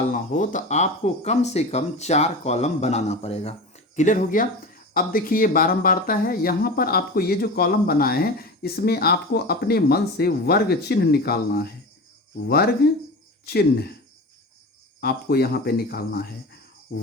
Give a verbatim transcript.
डालना हो तो आपको कम से कम चार कॉलम बनाना पड़ेगा। क्लियर हो गया। अब देखिए ये बारंबारता है, यहाँ पर आपको ये जो कॉलम बनाए हैं इसमें आपको अपने मन से वर्ग चिन्ह निकालना है। वर्ग चिन्ह आपको यहाँ पे निकालना है।